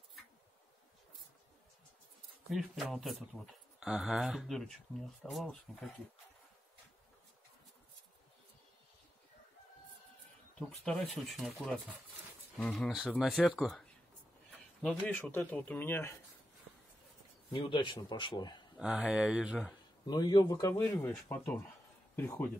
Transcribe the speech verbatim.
Видишь, прям вот этот вот. Ага. Чтобы дырочек не оставалось никаких. Только старайся очень аккуратно. Угу, чтобы на сетку? Ну, вот видишь, вот это вот у меня неудачно пошло. Ага, я вижу. Но ее выковыриваешь потом, приходит.